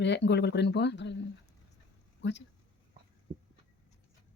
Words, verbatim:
গোল গোল করে নেবো।